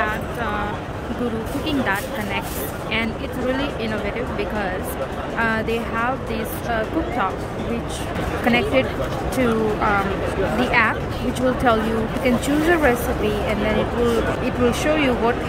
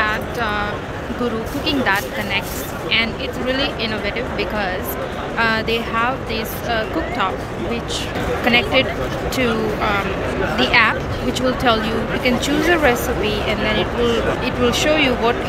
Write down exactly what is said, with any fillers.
At uh, Guru Cooking That Connects, and it's really innovative because uh, they have this uh, cooktop which connected to um, the app, which will tell you you can choose a recipe, and then it will it will show you what